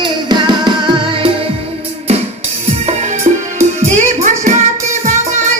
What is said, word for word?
ভাষাতে বাঙালি